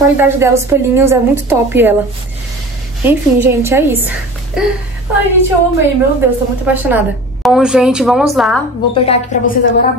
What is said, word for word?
A qualidade dela, os pelinhos, é muito top ela. Enfim, gente, é isso. Ai, gente, eu amei. Meu Deus, tô muito apaixonada. Bom, gente, vamos lá. Vou pegar aqui pra vocês agora